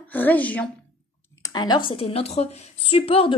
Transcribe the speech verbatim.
région. Alors c'était notre support de